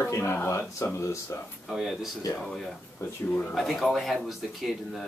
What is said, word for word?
Working on a lot, some of this stuff. Oh yeah, this is. Yeah. Oh yeah. But you were. I think uh, all I had was the kid and the.